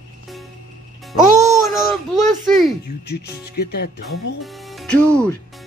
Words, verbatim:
Oh, another Blissey! You did just get that double? Dude,